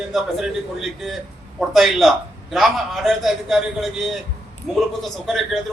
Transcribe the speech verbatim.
Facility ಕೊಡ್ಲಿಕ್ಕೆ ಕೊಡ್ತಾ ಇಲ್ಲ. ಗ್ರಾಮ ಆಡಳಿತ ಅಧಿಕಾರಿಗಳಿಗೆ ಮೂಲಭೂತ ಸೌಕರ್ಯ ಕೇಳಿದ್ರು